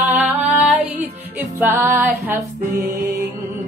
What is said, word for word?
If I have things